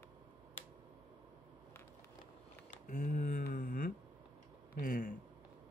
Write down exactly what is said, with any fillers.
うーん。うん。